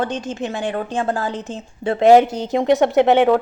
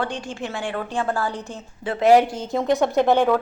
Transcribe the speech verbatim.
दी थी, फिर मैंने रोटियां बना ली थी दोपहर की, क्योंकि सबसे पहले रोटी